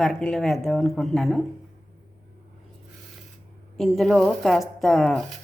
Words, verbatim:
అరకిలో వేద్దాం అనుకుంటున్నాను. ఇందులో కాస్త